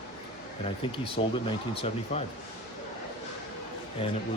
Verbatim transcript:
And I think he sold it in nineteen seventy-five. And it was